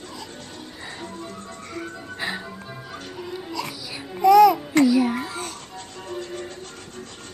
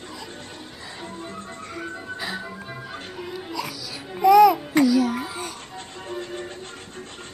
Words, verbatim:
Iya.